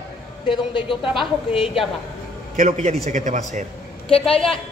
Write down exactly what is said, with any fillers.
de donde yo trabajo, que ella va. ¿Qué es lo que ella dice que te va a hacer? Que caiga